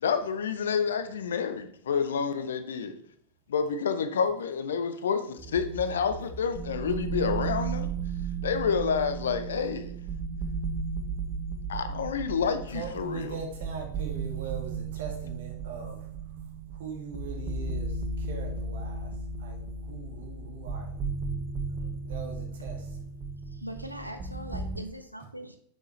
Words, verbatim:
That was the reason they was actually married for as long as they did. But because of COVID and they was forced to sit in that house with them and really be around them, they realized like, hey, I don't really like you for real. That time period where it was a testament of who you really is character-wise, like who who who are you? That was a test. But can I ask y'all, like, is this something